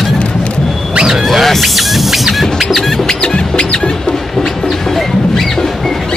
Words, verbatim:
Yes!